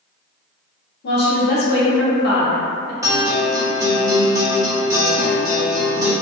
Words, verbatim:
While she was thus waiting for her father, a